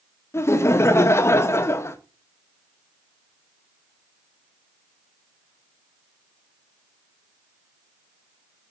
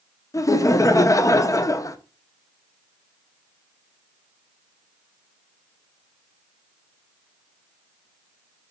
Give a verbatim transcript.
(no speech)